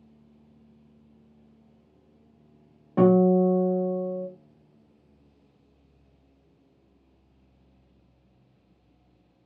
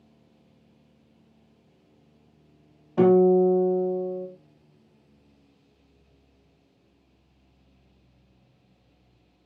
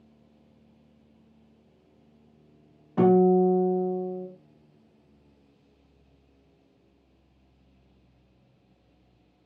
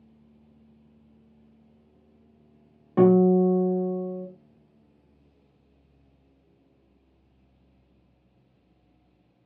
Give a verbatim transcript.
(no speech)